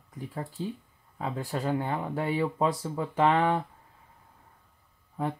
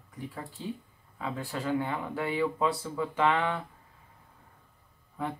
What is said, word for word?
Clica aqui, abre essa janela, daí eu posso botar a